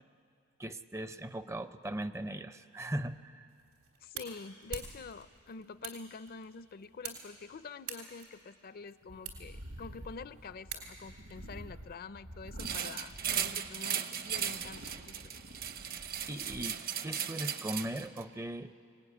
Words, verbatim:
que estés enfocado totalmente en ellas. Sí, de hecho a mi papá le encantan esas películas porque justamente no tienes que prestarles como que como que ponerle cabeza, ¿no? Como que pensar en la trama y todo eso para, para entretenerte. Y a él le encanta. ¿Y, y qué sueles comer o qué,